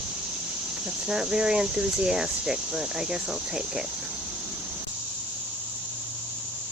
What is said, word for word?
That's not very enthusiastic, but I guess I'll take it.